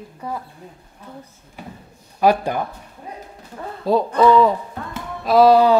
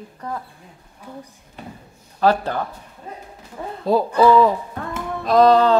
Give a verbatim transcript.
あった？おおあ